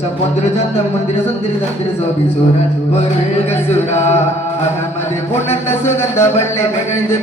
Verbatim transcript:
Samudra Janta Mandira Sundari Sundari Sobi Sura Varvega Sura Ahamade Punanta Sugandha Balle Megandi